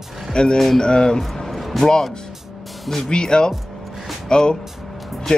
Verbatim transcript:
And then um, vlogs. This is V L O J.